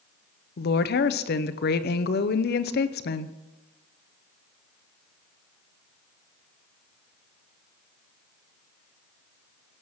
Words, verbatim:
Lord Harriston, the great Anglo-Indian statesman.